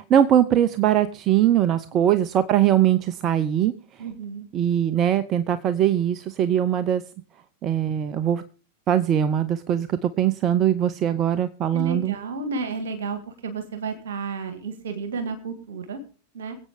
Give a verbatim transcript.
Não, põe um preço baratinho nas coisas, só para realmente sair, Uhum. e, né, tentar fazer isso seria uma das eh, eu vou fazer, é uma das coisas que eu estou pensando e você agora É falando legal, né, é legal porque você vai estar inserida na cultura, né.